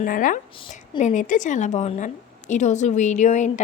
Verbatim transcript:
ఉన్నారా? నేనైతే చాలా బాగున్నాను. ఈరోజు వీడియో ఏంటంటే